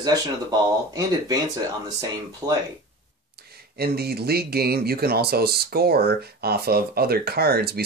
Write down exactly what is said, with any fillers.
possession of the ball and advance it on the same play. In the league game, you can also score off of other cards